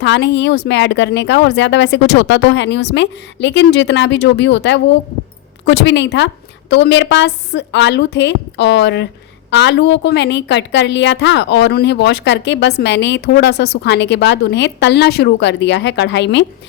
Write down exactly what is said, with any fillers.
था नहीं उसमें ऐड करने का, और ज़्यादा वैसे कुछ होता तो है नहीं उसमें, लेकिन जितना भी जो भी होता है वो कुछ भी नहीं था। तो मेरे पास आलू थे और आलूओं को मैंने कट कर लिया था और उन्हें वॉश करके बस मैंने थोड़ा सा सुखाने के बाद उन्हें तलना शुरू कर दिया है कढ़ाई में।